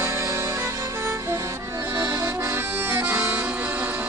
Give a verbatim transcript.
(no speech)